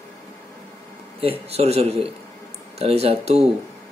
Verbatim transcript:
Eh sorry sorry sorry kali satu